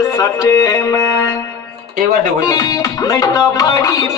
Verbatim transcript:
सटे में एवर देखो नहीं तो बड़ी